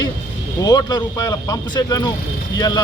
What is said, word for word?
కోట్ల రూపాయల పంపు సెట్లను ఇవాళ